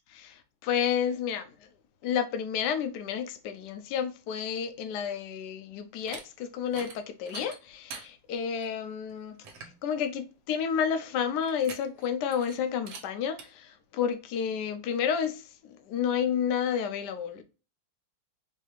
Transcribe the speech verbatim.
Pues mira, la primera, mi primera experiencia fue en la de U P S, que es como la de paquetería. Eh, como que aquí tiene mala fama esa cuenta o esa campaña, porque primero es no hay nada de available.